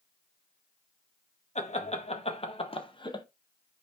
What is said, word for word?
(no speech)